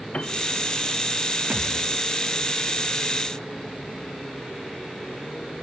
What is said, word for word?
(no speech)